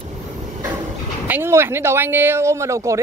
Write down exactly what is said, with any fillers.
Anh cứ ngồi hẳn lên đầu anh đi, ôm vào đầu cột đi.